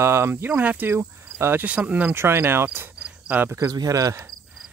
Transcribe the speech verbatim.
Um, you don't have to, uh, just something I'm trying out uh, because we had a